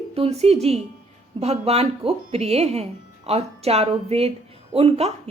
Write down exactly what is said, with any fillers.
तुलसी जी भगवान को प्रिय हैं और चारों वेद उनका